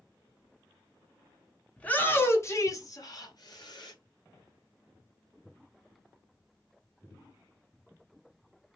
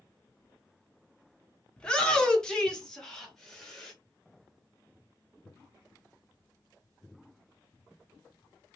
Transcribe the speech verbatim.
Oh, jeez.